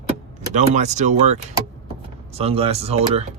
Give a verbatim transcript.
The dome might still work. Sunglasses holder.